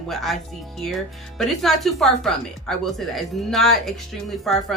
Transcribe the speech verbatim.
what I see here, but it's not too far from it. I will say that it's not extremely far from